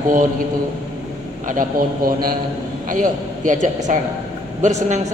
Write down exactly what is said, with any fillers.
kebun gitu, ada pohon-pohonan, ayo diajak ke sana, bersenang-senang.